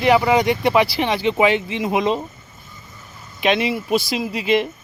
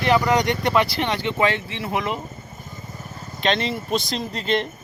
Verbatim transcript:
আপনারা দেখতে পাচ্ছেন আজকে কয়েকদিন হলো ক্যানিং পশ্চিম দিকে